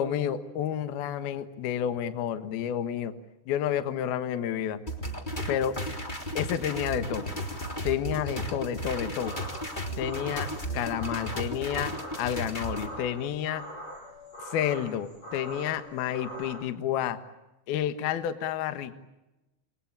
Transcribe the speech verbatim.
Dios mío, un ramen de lo mejor, Dios mío. Yo no había comido ramen en mi vida, pero ese tenía de todo. Tenía de todo, de todo, de todo. Tenía calamar, tenía alga nori, tenía cerdo, tenía maíz pitipuá. El caldo estaba rico.